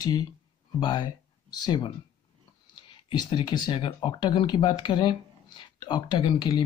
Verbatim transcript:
T by seven. इस तरीके से अगर ऑक्टागन की बात करें तो ऑक्टागन के लिए